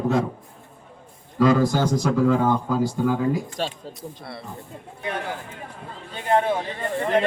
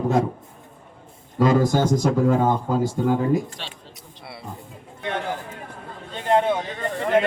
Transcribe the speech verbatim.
గారు గౌరవ శాసనసభ్యుల వారు ఆహ్వానిస్తున్నారండి.